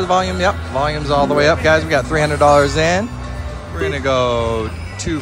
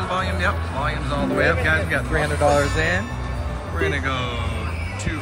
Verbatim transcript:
Volume, yep, volume's all the way up, guys. We got three hundred dollars in. We're gonna go two